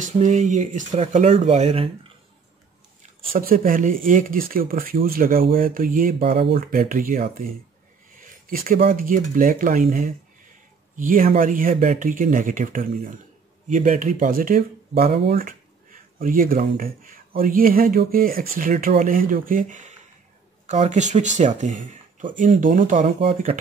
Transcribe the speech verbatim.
इसमें ये इस तरह कलर्ड वायर हैं। सबसे पहले एक जिसके ऊपर फ्यूज़ लगा हुआ है, तो ये बारह वोल्ट बैटरी के आते हैं। इसके बाद ये ब्लैक लाइन है, ये हमारी है बैटरी के नेगेटिव टर्मिनल। ये बैटरी पॉजिटिव बारह वोल्ट और ये ग्राउंड है। और ये हैं जो कि एक्सीलरेटर वाले हैं, जो कि कार के स्विच से आते हैं। तो इन दोनों तारों को आप इकट्ठा